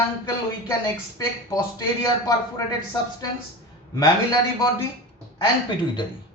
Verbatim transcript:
uncle we can expect posterior perforated substance, mammillary body and pituitary.